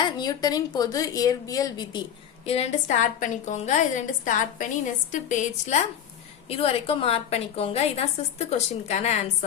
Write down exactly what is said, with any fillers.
நியூட்டனின் பொது இயற்பியல் விதி இது ரெண்டு ஸ்டார்ட் பண்ணிக்கோங்க. இது ரெண்டு ஸ்டார்ட் பண்ணி நெக்ஸ்ட் பேஜ்ல இது வரைக்கும் மார்க் பண்ணிக்கோங்க. இதான் சிக்ஸ்த் क्वेश्चनக்கான ஆன்சர்.